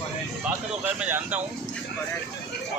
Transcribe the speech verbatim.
बात तो खैर मैं जानता हूँ।